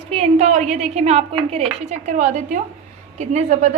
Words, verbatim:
भी इनका। और ये देखिए मैं आपको इनके रेशे चेक करवा देती हूँ कितने ज़बरदस्त